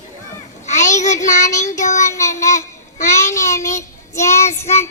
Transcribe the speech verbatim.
Hi, good morning to one and all. My name is Jaswan.